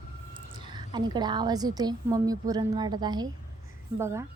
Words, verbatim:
आणि इकडे आवाज येतोय, मम्मी पुरण वाढत आहे बघा.